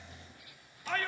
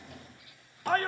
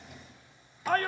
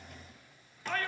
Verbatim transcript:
Are you